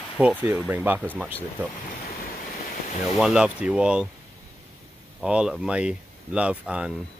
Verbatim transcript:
hopefully it will bring back as much as it took. You know, one love to you all. All of my love and